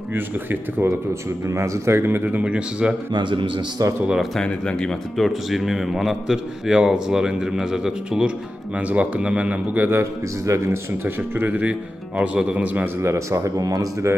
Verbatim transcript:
yüz qırx yeddi kvadrat ölçülü bir mənzil təqdim edirdim bugün sizə. Mənzilimizin start olaraq təyin edilən qiyməti dörd yüz iyirmi min manatdır. Real alıcılara endirim nəzərdə tutulur. Mənzil haqqında məndən bu qədər. Bizi izlədiyiniz üçün təşəkkür edirik. Arzuladığınız mənzillərə sahib olmanız diləyir.